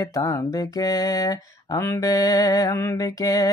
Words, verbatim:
तांबिके Ambe Ambike